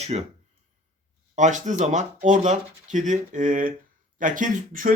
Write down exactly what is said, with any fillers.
açıyor. Açtığı zaman oradan kedi e, ya kedi şöyle